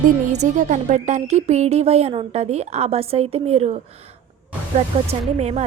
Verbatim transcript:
దీన్ని ఈజీగా కనిపెట్టడానికి పీడీవై అని ఉంటుంది. ఆ బస్సు అయితే మీరు ప్రక్కవచ్చండి. మేము